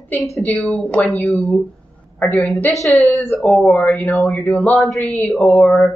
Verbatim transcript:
thing to do when you are doing the dishes, or, you know, you're doing laundry, or